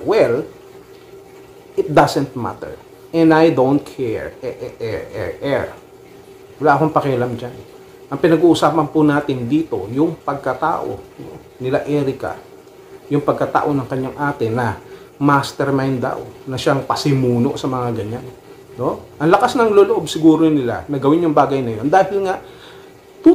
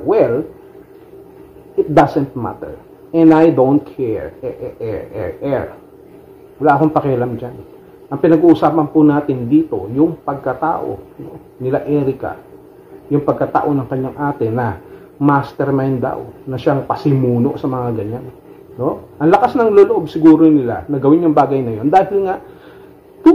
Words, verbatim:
Well, it doesn't matter. And I don't care. Air, air, air, air. Wala akong pakialam dyan. Ang pinag-uusapan po natin dito, yung pagkatao no, nila Erica, yung pagkatao ng kanyang ate na mastermind daw, na siyang pasimuno sa mga ganyan. No? Ang lakas ng loob siguro nila na gawin yung bagay na yun dahil nga